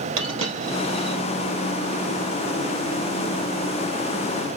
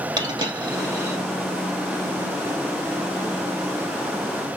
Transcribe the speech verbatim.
(no speech)